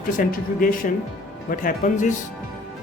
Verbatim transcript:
After centrifugation, what happens is